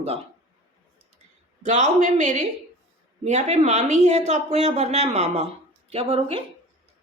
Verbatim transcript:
गांव में मेरे, यहाँ पे मामी है तो आपको यहाँ भरना है मामा। क्या भरोगे?